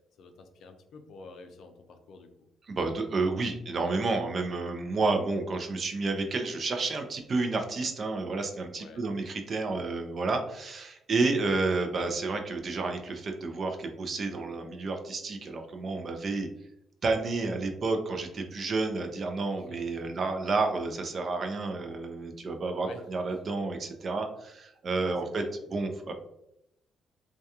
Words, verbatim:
Ça doit t'inspirer un petit peu pour, heu, réussir dans ton parcours, du coup? Bah, de heu, oui, énormément. Même, heu, moi, bon, quand je me suis mis avec elle, je cherchais un petit peu une artiste, hein, voilà, c'était un petit peu Ouais. dans mes critères, heu, voilà et heu, bah, c'est vrai que déjà rien que le fait de voir qu'elle bossait dans le milieu artistique, alors que moi, on m'avait tanné à l'époque quand j'étais plus jeune à dire: «Non, mais heu, l'art l'art, heu, ça sert à rien, heu, tu vas pas avoir Oui. d'avenir là-dedans» et cetera. Heu, en C'est vrai. fait, bon, f